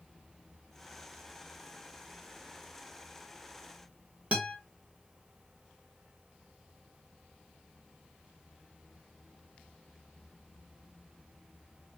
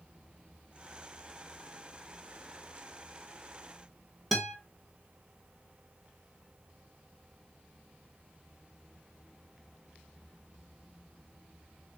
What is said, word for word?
(no speech)